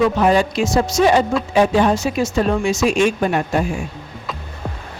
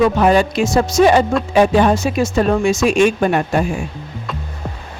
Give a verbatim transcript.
भारत के सबसे अद्भुत ऐतिहासिक स्थलों में से एक बनाता है।